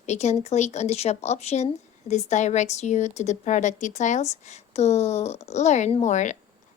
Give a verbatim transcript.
We can click on the shop option. This directs you to the product details to learn more